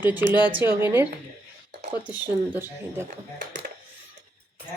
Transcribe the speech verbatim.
দুটো চুলো আছে ওভেনের, কত সুন্দর। এই দেখো